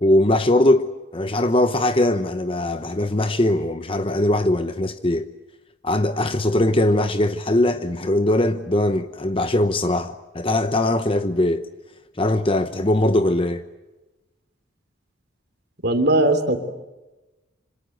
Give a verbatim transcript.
ومحشي برضه انا مش عارف بقى في حاجه كده انا ب- بحبها في المحشي ومش عارف انا لوحدي ولا في ناس كتير. عندك اخر سطرين كده من المحشي كده في الحله المحروقين دول دول انا بعشقهم الصراحه، تعالى تعالى معاهم خناقه في البيت. مش عارف انت بتحبهم برضه ولا ايه؟ والله يا اسطى،